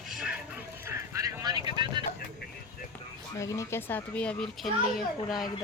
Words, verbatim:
भगनी के साथ भी अबीर खेल लिए पूरा एकदम।